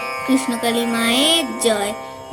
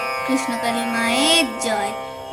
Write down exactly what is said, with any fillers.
কৃষ্ণকালী মায়ের জয়।